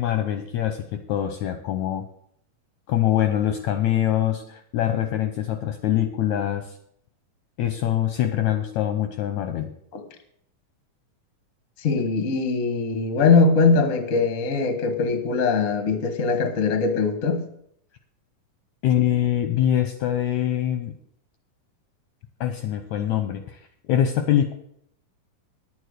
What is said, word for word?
Marvel que hace que todo sea como, como bueno, los cameos, las referencias a otras películas. Eso siempre me ha gustado mucho de Marvel. Sí, y bueno, cuéntame qué, qué película viste así en la cartelera que te gustó. Eh, vi esta de... Ay, se me fue el nombre. Era esta película